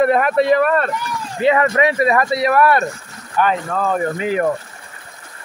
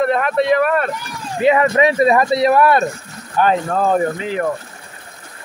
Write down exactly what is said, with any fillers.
Déjate llevar. Vieja al frente, déjate llevar. Ay, no, Dios mío.